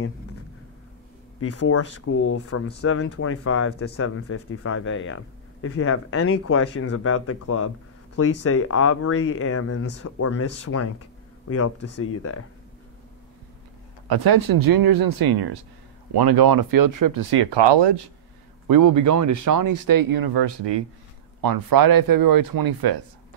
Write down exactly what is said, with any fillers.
before school from seven twenty-five to seven fifty-five a m If you have any questions about the club, please say Aubrey Ammons or Miss Swank. We hope to see you there. Attention juniors and seniors. Want to go on a field trip to see a college? We will be going to Shawnee State University on Friday, February twenty-fifth.